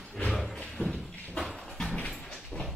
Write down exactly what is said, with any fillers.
(no speech)